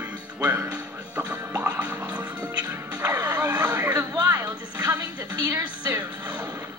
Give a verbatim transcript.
at the bottom of the food chain. The Wild is coming to theaters soon.